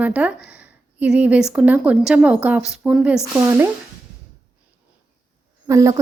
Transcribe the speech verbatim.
అన్నమాట. ఇది వేసుకున్న కొంచెం ఒక హాఫ్ స్పూన్ వేసుకోవాలి. మళ్ళీ